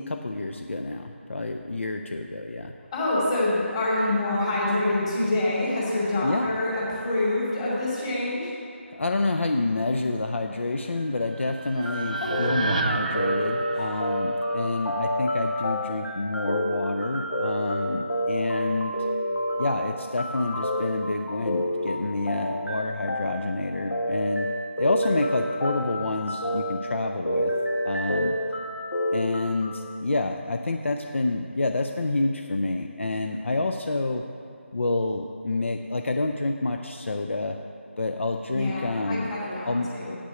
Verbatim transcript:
A couple years ago now, probably a year or two ago, yeah. Oh, so are you more hydrated today? Has your doctor yeah. approved of this change? I don't know how you measure the hydration, but I definitely feel more hydrated. Um, and I think I do drink more water. Um, and yeah, it's definitely just been a big win getting the uh, water hydrogenator. And they also make like portable ones you can travel with. Um, And yeah, I think that's been, yeah, that's been huge for me. And I also will make, like, I don't drink much soda, but I'll drink, Yeah, I um, cut it out I'll, too.